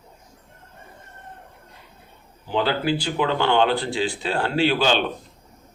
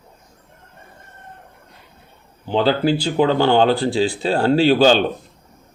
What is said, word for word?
మొదటి నుంచి కూడా మనం ఆలోచన చేస్తే అన్ని యుగాల్లో